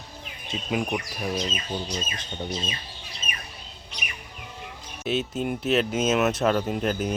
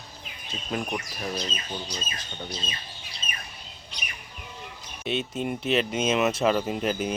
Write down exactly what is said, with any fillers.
Treatment করতে হবে, আগে করবো একটু সারা দিনে। এই তিনটি অ্যাডিনিয়াম আছে, আরও তিনটি অ্যাডিনিয়াম